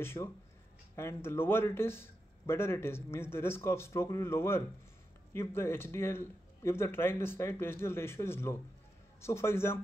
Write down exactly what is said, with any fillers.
ratio, and the lower it is, better it is, means the risk of stroke will be lower if the H D L, if the triglyceride to H D L ratio is low. So for example,